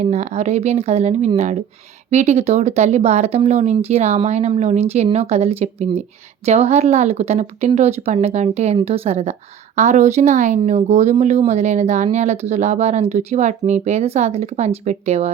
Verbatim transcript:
Arabian కథలను విన్నాడు. వీటికి తోడు తల్లి భారతంలో నుంచి, రామాయణంలో నుంచి ఎన్నో కథలు చెప్పింది. జవహర్ లాల్కు తన పుట్టినరోజు పండుగ అంటే ఎంతో సరదా. ఆ రోజున ఆయన్ను గోధుమలు మొదలైన ధాన్యాలతో తులాభారం తూచి వాటిని పేద సాధులకు పంచిపెట్టేవారు.